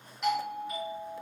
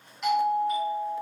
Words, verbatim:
(no speech)